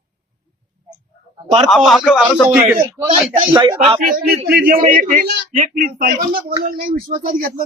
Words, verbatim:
पर आप आपका आप सब ठीक है. प्लीज प्लीज एवढं एक एक प्लीज ताई विश्वासात घेतलं